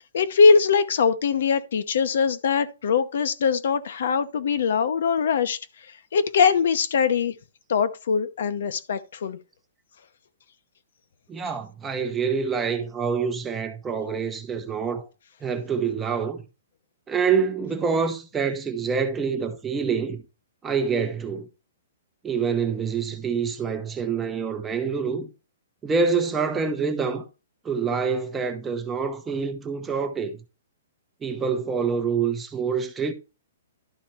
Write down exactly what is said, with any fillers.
It feels like South India teaches us that progress does not have to be loud or rushed. It can be steady, thoughtful, and respectful. Yeah, I really like how you said progress does not have to be loud. And because that's exactly the feeling I get too. Even in busy cities like Chennai or Bangalore, there's a certain rhythm to life that does not feel too chaotic. People follow rules more strict,